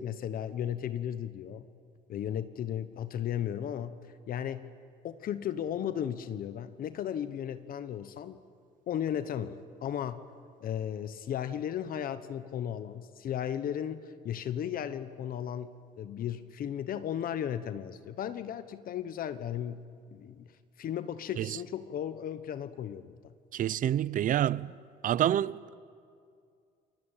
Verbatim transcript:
mesela yönetebilirdi diyor ve yönettiğini hatırlayamıyorum ama yani o kültürde olmadığım için diyor ben ne kadar iyi bir yönetmen de olsam onu yönetemem. Ama e, siyahilerin hayatını konu alan, siyahilerin yaşadığı yerleri konu alan e, bir filmi de onlar yönetemez diyor. Bence gerçekten güzel yani filme bakış açısını Kes, çok ön plana koyuyor burada. Kesinlikle ya adamın